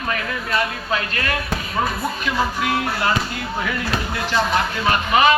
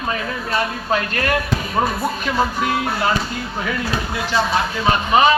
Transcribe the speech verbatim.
महिने मिळाली पाहिजे म्हणून मुख्यमंत्री लाडकी बहीण योजनेच्या माध्यमातून